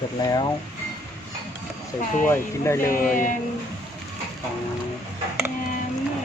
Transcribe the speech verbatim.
เสร็จแล้วใส่ถ้วยกินได้เลย